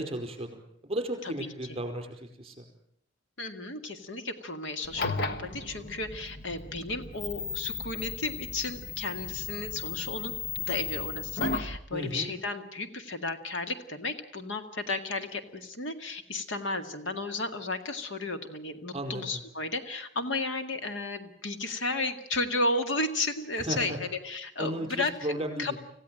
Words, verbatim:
çalışıyordum. Bu da çok Tabii kıymetli bir ki. davranış açıkçası. Hı hı, kesinlikle kurmaya çalışıyorum empati. Çünkü, eee, benim o sükûnetim için kendisini sonuçta onun da evi orası. Hı Böyle bir hı. şeyden büyük bir fedakârlık demek, bundan fedakârlık etmesini istemezdim. Ben o yüzden özellikle soruyordum, hani, "Mutlu musun?" Anladım. böyle. Ama yani, eee, bilgisayar çocuğu olduğu için, eee, şey, hani, eee, Onun için "Bırak, hiç problem kap" değildir.